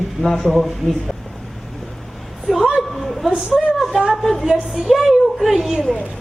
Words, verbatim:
нашого міста. Сьогодні важлива дата для всієї України.